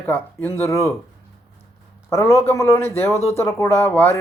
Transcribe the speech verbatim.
ఇందురు. పరలోకములోని దేవదూతలు కూడా వారి